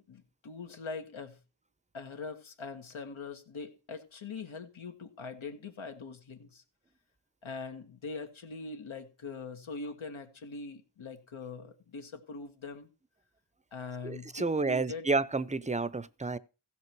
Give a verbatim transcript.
Tools like F- Ahrefs and Semrush, they actually help you to identify those links, and they actually like uh, so you can actually like uh, disapprove them. And if So, you as we get, are completely out of time,